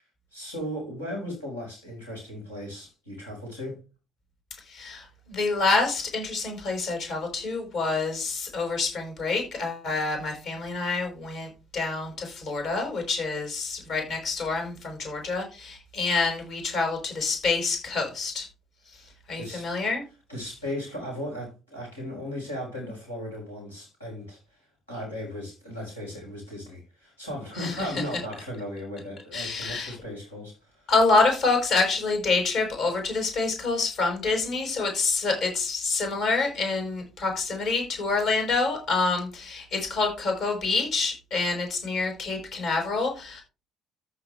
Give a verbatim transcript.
So, where was the last interesting place you traveled to? The last interesting place I traveled to was over spring break. Uh, my family and I went down to Florida, which is right next door. I'm from Georgia, and we traveled to the Space Coast. Are you This familiar? the space. co- I've o- I, I can only say I've been to Florida once, and uh, it was. Let's face it, it was Disney. So I'm, I'm not that familiar with it. Uh, so what's the Space Coast? A lot of folks actually day trip over to the Space Coast from Disney, so it's it's similar in proximity to Orlando. Um, it's called Cocoa Beach, and it's near Cape Canaveral.